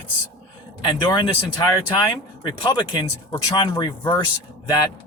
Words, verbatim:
And during this entire time, Republicans were trying to reverse that